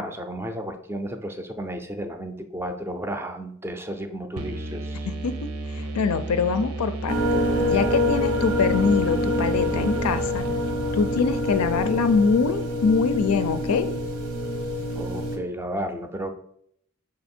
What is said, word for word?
O sea, ¿cómo es esa cuestión de ese proceso que me dices de las veinticuatro horas antes, así como tú dices? No, no, pero vamos por partes. Ya que tienes tu pernil o tu paleta en casa, tú tienes que lavarla muy, muy bien, ¿ok? Ok, lavarla, pero